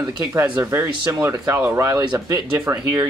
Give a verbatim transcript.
The kick pads are very similar to Kyle O'Reilly's, a bit different here.